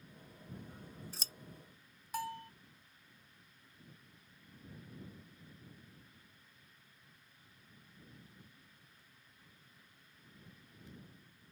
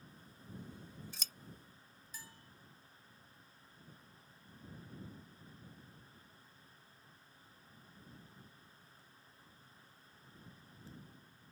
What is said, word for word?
(no speech)